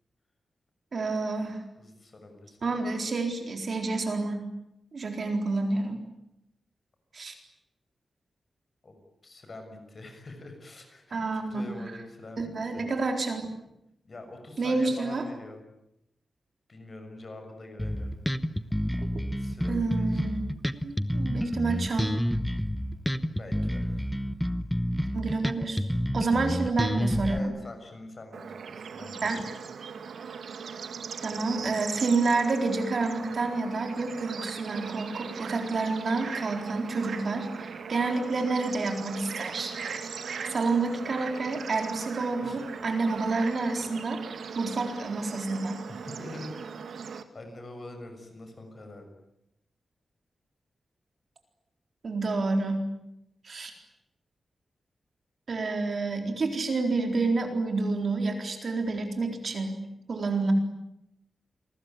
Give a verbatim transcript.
Ee, Hızlı sorabilirsin. ama şey seyirciye sorma. Jokerimi kullanıyorum. Hop, süren bitti. Aa, Tutturamadım, süren tüh be, ne bitti. kadar çabuk. Ya otuz saniye Neymiş falan cevap? veriyor. Bilmiyorum, cevabını da göremiyorum. Süre bittiği için. Hmm, büyük ihtimal çam. Belki de. Gül olabilir. O zaman şimdi ben yine Evet, soruyorum. sen şimdi sen başlatıyorsun. Ben Ben başlatıyorum. tamam. Ee, filmlerde gece karanlıktan ya da gök gürültüsünden korkup yataklarından kalkan çocuklar genellikle nerede yatmak ister? Salondaki kanepe, elbise dolabı, anne babaların arasında, mutfak masasında. Anne babaların arasında son kararım. Doğru. Ee, iki kişinin birbirine uyduğunu, yakıştığını belirtmek için kullanılan.